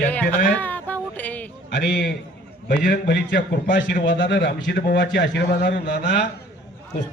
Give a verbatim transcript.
आणि बजरंग बलीच्या कृपा आशीर्वादानं रामशीर बाबाच्या आशीर्वादानं नाना